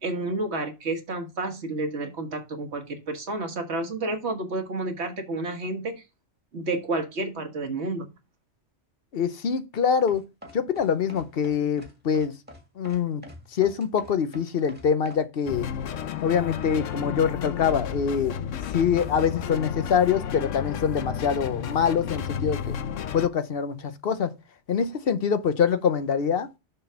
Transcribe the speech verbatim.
en un lugar que es tan fácil de tener contacto con cualquier persona. O sea, a través de un teléfono tú puedes comunicarte con una gente de cualquier parte del mundo. Eh, sí, claro. Yo opino lo mismo, que pues mm, sí es un poco difícil el tema, ya que obviamente, como yo recalcaba, eh, sí a veces son necesarios, pero también son demasiado malos en el sentido de que puede ocasionar muchas cosas. En ese sentido, pues yo recomendaría